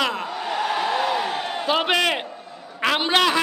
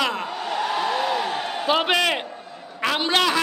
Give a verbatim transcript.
তবে আমরা